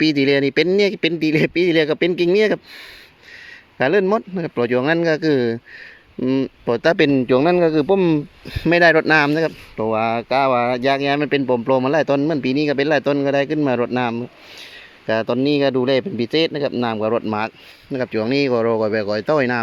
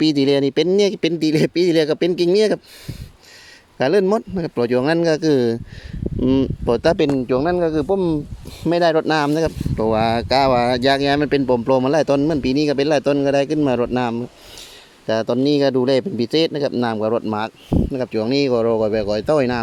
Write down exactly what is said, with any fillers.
ปีที่แล้วนี่เป็นเนี่ยเป็นปีเลยปีที่แล้วก็เป็นกิ่งเนี่ยครับถ้าเลื่อนมดนะครับปล่อยช่วงนั้นก็คือปล่อยถ้าเป็นช่วงนั้นก็คือผมไม่ได้รดน้ำนะครับเพราะว่าก้าว่ายากย้ายมันเป็นปมโปรมาหลายต้นเหมือนปีนี้ก็เป็นหลายต้นก็ได้ขึ้นมารดน้ำแต่ตอนนี้ก็ดูแลเป็นพิเศษนะครับน้ำก็รดมากนะครับช่วงนี้ก็รอก็ไปก่อยต้อยน้ำ